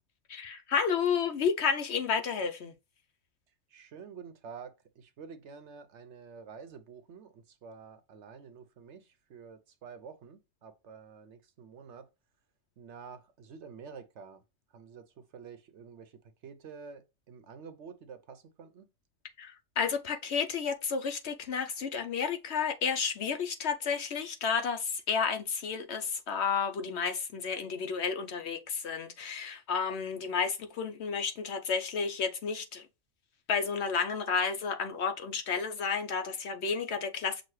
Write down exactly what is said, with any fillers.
Hallo, wie kann ich Ihnen weiterhelfen? Schönen guten Tag. Ich würde gerne eine Reise buchen und zwar alleine nur für mich für zwei Wochen ab äh, nächsten Monat nach Südamerika. Haben Sie da zufällig irgendwelche Pakete im Angebot, die da passen könnten? Also Pakete jetzt so richtig nach Südamerika eher schwierig tatsächlich, da das eher ein Ziel ist, äh, wo die meisten sehr individuell unterwegs sind. Ähm, die meisten Kunden möchten tatsächlich jetzt nicht bei so einer langen Reise an Ort und Stelle sein, da das ja weniger der Klass